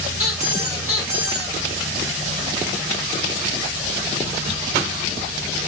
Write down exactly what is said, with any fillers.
(no speech)